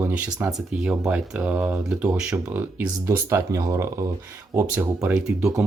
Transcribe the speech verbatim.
шістнадцять гігабайт для того, щоб із достатнього обсягу перейти до комп'ютера.